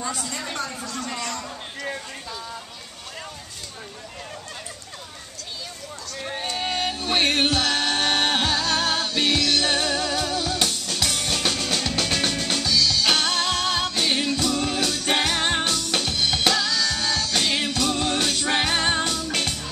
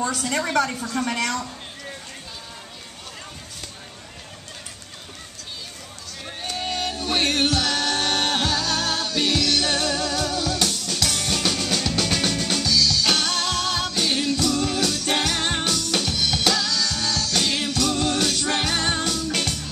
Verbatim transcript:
And everybody for coming out. When will I be loved? I've been put down, I've been pushed round.